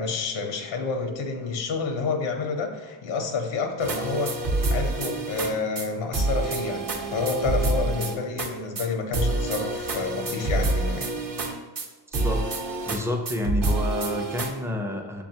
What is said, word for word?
مش مش حلوة، ويبتدي إن الشغل اللي هو بيعمله ده يأثّر فيه أكتر، ما هو عيلته آآ مقصّرة فيه يعني، فهو ابتدى فهو بالنسبة لي بالنسبة لي ما كانش تصرُّف لطيف يعني منّه يعني. بالضبط، بالضبط، يعني هو كان